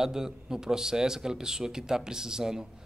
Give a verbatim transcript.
no processo, aquela pessoa que está precisando